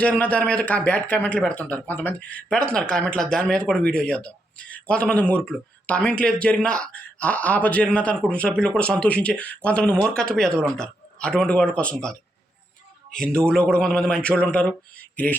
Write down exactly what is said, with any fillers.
జరిగిన దాని మీద కా బ్యాడ్ కామెంట్లు పెడుతుంటారు కొంతమంది, పెడుతున్నారు కామెంట్లు, దాని మీద కూడా వీడియో చేద్దాం. కొంతమంది మూర్ఖులు కామెంట్లు ఏది జరిగినా ఆపద జరిగినా తన కుటుంబ సభ్యులు కూడా సంతోషించే కొంతమంది మూర్ఖత్వ ఎదవులు ఉంటారు. అటువంటి వాళ్ళ కోసం కాదు. హిందువుల్లో కూడా కొంతమంది మంచి వాళ్ళు ఉంటారు,